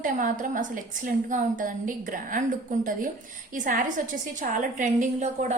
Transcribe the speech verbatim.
ఉంటే మాత్రం అసలు ఎక్సలెంట్ గా ఉంటదండి, గ్రాండ్ లుక్ ఉంటది. ఈ శారీస్ వచ్చేసి చాలా ట్రెండింగ్ లో కూడా